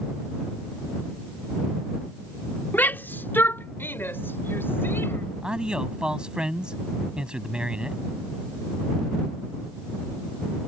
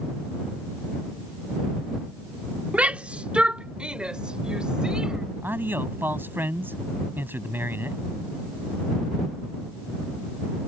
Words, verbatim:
Mister Penis, you seem... Adio, false friends, answered the marionette.